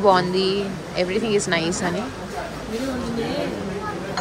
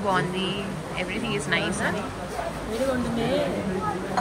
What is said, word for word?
బాగుంది, everything is nice అని.